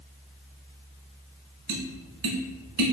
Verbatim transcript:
(no speech)